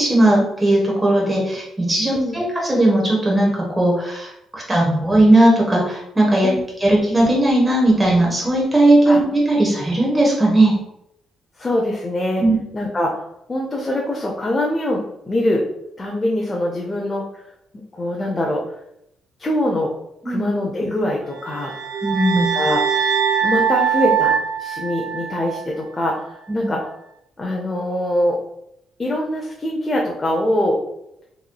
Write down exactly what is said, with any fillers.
しまうっていうところで、日常生活でもちょっとなんかこう、負担が多いなとか、なんかややる気が出ないなみたいな、そういった影響あ。も出たりされるんですかね？そうですね。うん。なんか、ほんとそれこそ鏡を見るたんびにその自分の、こうなんだろう、今日のうん。クマの出具合とか、うなんん。か、また増えたシミに対してとか、うん。なんか、あの、いろんなスキンケアとかを